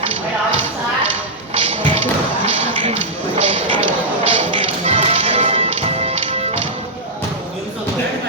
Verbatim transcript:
(no speech)